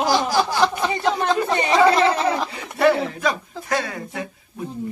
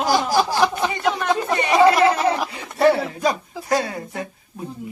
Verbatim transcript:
세점 하세요. 세점, 세, 세.